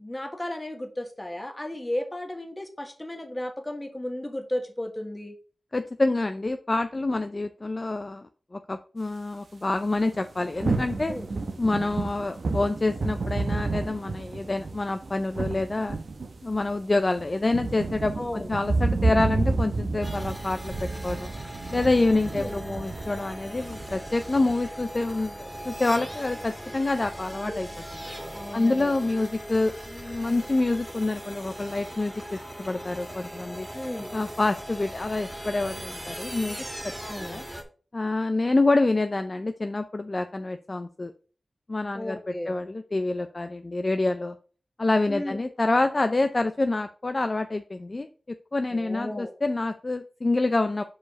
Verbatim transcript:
జ్ఞాపకాలనేవి గుర్తొస్తాయా? అది ఏ పాట వింటే స్పష్టమైన జ్ఞాపకం మీకు ముందు గుర్తొచ్చిపోతుంది? ఖచ్చితంగా అండి. పాటలు మన జీవితంలో ఒక ఆహ్, ఒక భాగమనే చెప్పాలి. ఎందుకంటే, హ్మ్. మనం భోంచేసినప్పుడైనా, లేదా మన ఏదైనా మన పనులు లేదా మన ఉద్యోగాల్లో ఏదైనా చేసేటప్పుడు అవును. కొంచెం అలసట తీరాలంటే కొంచెం సేపు అలా పాటలు పెట్టుకోవడం. లేదా ఈవినింగ్ టైమ్‌లో మూవీస్ చూడడం అనేది ప్రత్యేకంగా మూవీస్ చూసే చూసే వాళ్ళకి అది ఖచ్చితంగా అదొక అలవాటయిపోతుంది. అందులో అవునండి. మ్యూజిక్ మంచి మ్యూజిక్ ఉందనుకోండి. ఒకళ్ళు లైట్ మ్యూజిక్ ఇష్టపడతారు. కొంతమంది హ్మ్. ఆహ్, ఫాస్ట్ బీట్ అలా ఇష్టపడేవాళ్ళు ఉంటారు. మ్యూజిక్ ఖచ్చితంగా. అవును. ఆహ్, నేను గూడా వినేదాన్నండి. చిన్నప్పుడు బ్లాక్ అండ్ వైట్ సాంగ్స్ మా నాన్నగారు ఓకే. పెట్టేవాళ్ళు. టీవీలో కానియండి, రేడియోలో అలా హ్మ్. వినేదాన్ని. తర్వాత అదే తరచూ నాకు కూడా అలవాటైపోయింది. ఎక్కువ నేను ఓహ్! వినాల్సొస్తే నాకు సింగిల్‌గా ఉన్నప్పుడు